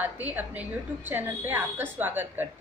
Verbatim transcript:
अपने YouTube channel पे आपका स्वागत करती हूँ।